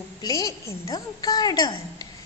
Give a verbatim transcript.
play in the garden.